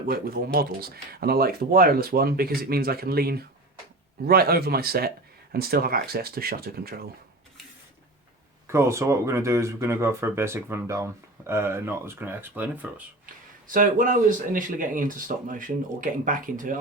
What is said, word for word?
work with all models, and I like the wireless one because it means I can lean right over my set and still have access to shutter control. Cool, so what we're going to do is we're going to go for a basic rundown, uh, and Otto's going to explain it for us. So when I was initially getting into stop motion, or getting back into it,